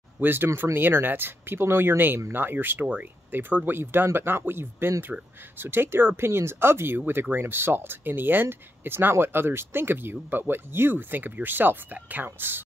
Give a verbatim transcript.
Wisdom from the internet. People know your name, not your story. They've heard what you've done, but not what you've been through. So take their opinions of you with a grain of salt. In the end, it's not what others think of you, but what you think of yourself that counts.